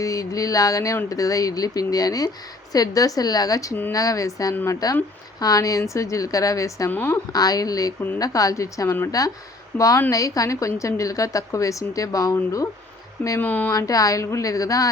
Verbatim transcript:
ఇది ఇడ్లీ లాగానే ఉంటుంది కదా ఇడ్లీ పిండి అని సెట్ దోశలాగా చిన్నగా వేసాను అనమాట. ఆనియన్స్ జీలకర్ర వేసాము, ఆయిల్ లేకుండా కాల్చి ఇచ్చామన్నమాట. బాగున్నాయి కానీ కొంచెం జీలకర్ర తక్కువ వేసింటే బాగుండు. మేము అంటే ఆయిల్ కూడా లేదు కదా